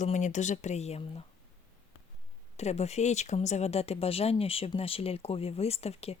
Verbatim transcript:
Мені дуже приємно. Треба феєчкам загадати бажання, щоб наші лялькові виставки